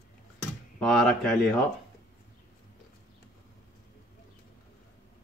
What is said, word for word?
بارك عليها.